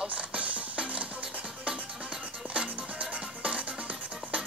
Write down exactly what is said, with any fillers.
house.